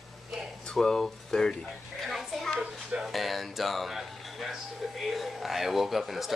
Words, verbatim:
twelve thirty. Can I say hi? And um, I woke up in the